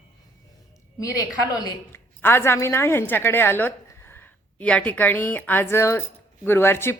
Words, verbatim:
मी रेखा लोले. आज आम्ही ना ह्यांच्याकडे आलोत. या ठिकाणी आज गुरुवारची